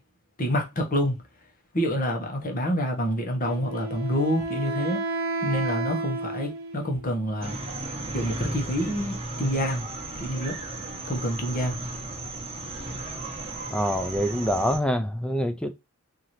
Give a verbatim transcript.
tiền mặt thật luôn. Ví dụ là bạn có thể bán ra bằng Việt Nam đồng hoặc là bằng đô kiểu như thế, nên là nó không phải nó không cần là dùng một cái chi phí trung gian kiểu như thế, không cần trung gian. Ờ vậy cũng đỡ ha. Chứ